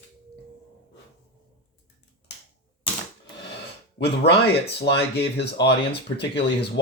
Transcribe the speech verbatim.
With Riot, Sly gave his audience, particularly his